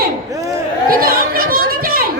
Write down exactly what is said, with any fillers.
কিন্তু আমরা বলতে চাই